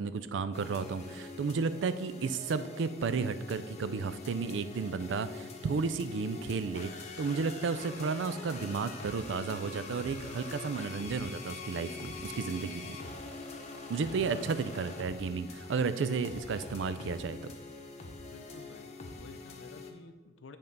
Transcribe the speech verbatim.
कुछ काम कर रहा होता हूँ। तो मुझे लगता है कि इस सब के परे हटकर कि कभी हफ्ते में एक दिन बंदा थोड़ी सी गेम खेल ले तो मुझे लगता है उससे थोड़ा ना उसका दिमाग तरोताज़ा हो जाता है और एक हल्का सा मनोरंजन हो जाता है उसकी लाइफ में, उसकी ज़िंदगी में। मुझे तो ये अच्छा तरीका लगता है गेमिंग, अगर अच्छे से इसका इस्तेमाल किया जाए तो।